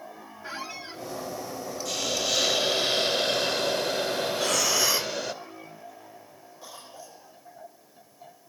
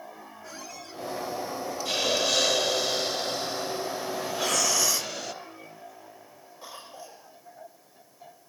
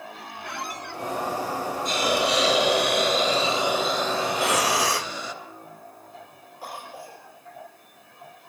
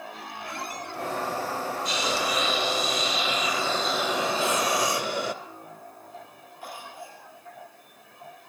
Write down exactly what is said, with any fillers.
(no speech)